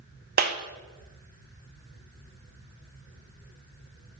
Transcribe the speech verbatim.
(no speech)